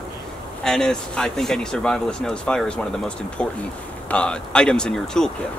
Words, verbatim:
And as I think any survivalist knows, fire is one of the most important uh, items in your toolkit,